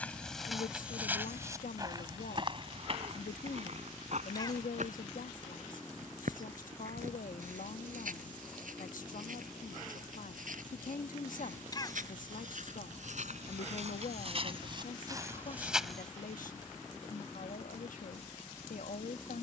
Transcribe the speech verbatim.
in which stood a black jumble of wall, and between them the many rows of gas-lights stretched far away in long lines like strung-up pieces of fire. He came to himself with a slight start, and became aware of an oppressive, crushing desolation in the hollow of a truth he always found